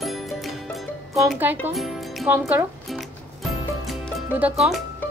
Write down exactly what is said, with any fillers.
Comb काय comb? Comb करो. Do the comb.